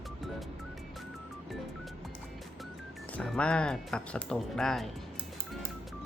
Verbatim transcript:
สามารถปรับสโตรกได้